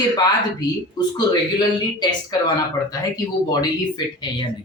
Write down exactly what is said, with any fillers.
के बाद भी उसको रेगुलरली टेस्ट करवाना पड़ता है कि वो बॉडी फिट है या नहीं।